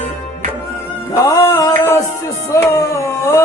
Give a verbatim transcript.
Karasçısı